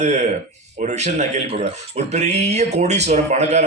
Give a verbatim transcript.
ஒரு விஷயம் நான் கேள்விப்படுறேன். ஒரு பெரிய கோடீஸ்வரன் பணக்கார